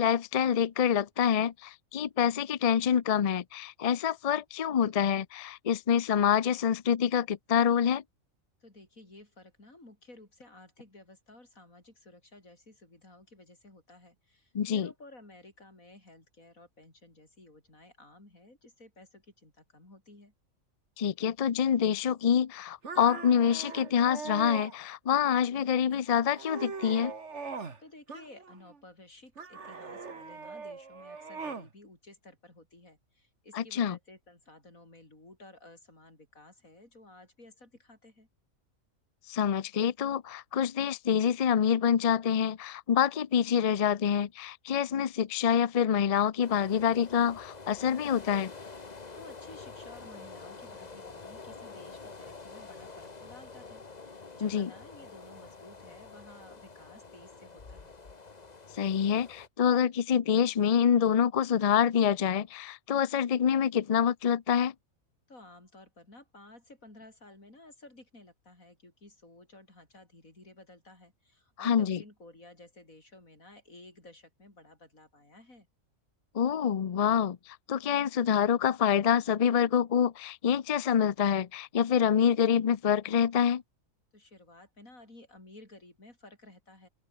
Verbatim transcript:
Lifestyle देखकर लगता है कि पैसे की टेंशन कम है। ऐसा फर्क क्यों होता है? इसमें समाज या संस्कृति का कितना रोल है? तो देखिए ये फर्क ना मुख्य रूप से आर्थिक व्यवस्था और सामाजिक सुरक्षा जैसी सुविधाओं की वजह से होता है। जी, यूरोप और अमेरिका में हेल्थ केयर और पेंशन जैसी योजनाएं आम है, जिससे पैसों की चिंता कम होती है। ठीक है। तो जिन देशों की औपनिवेशिक इतिहास रहा है, वहाँ आज भी गरीबी ज्यादा क्यों दिखती है? तो देखिए अनौपवेशिक इतिहास वाले ना देशों में अक्सर गरीबी ऊंचे स्तर पर होती है। इसकी अच्छा, वजह से संसाधनों में लूट और असमान विकास है, जो आज भी असर दिखाते हैं। समझ गई। तो कुछ देश तेजी से अमीर बन जाते हैं, बाकी पीछे रह जाते हैं। क्या इसमें शिक्षा या फिर महिलाओं की भागीदारी का असर भी होता है? तो अच्छी शिक्षा और महिलाओं की भागीदारी किसी देश की तरक्की में बड़ा फर्क तो डालता है। जहाँ जी, ना ये दोनों मजबूत है, वहाँ विकास तेज से होता है। सही है। तो अगर किसी देश में इन दोनों को सुधार दिया जाए, तो असर दिखने में कितना वक्त लगता है? तो आमतौर पर ना पाँच से पंद्रह साल में ना असर दिखने लगता है, क्योंकि सोच और ढांचा धीरे धीरे बदलता है। और हाँ जी। दक्षिण कोरिया जैसे देशों में ना एक दशक में बड़ा बदलाव आया है। ओह, वाह! तो क्या इन सुधारों का फायदा सभी वर्गों को एक जैसा मिलता है या फिर अमीर-गरीब में फर्क रहता है? तो शुरुआत में ना अरी अमीर गरीब में फर्क रहता है।